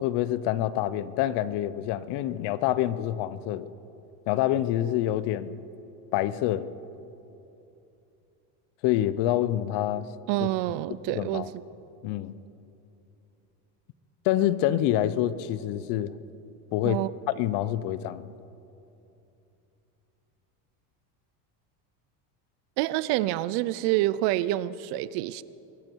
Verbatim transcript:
会不会是沾到大便？但感觉也不像，因为鸟大便不是黄色的，鸟大便其实是有点白色的，所以也不知道为什么它。嗯，对，我知。嗯。但是整体来说，其实是不会，哦、它羽毛是不会脏的。哎，而且鸟是不是会用水自己洗？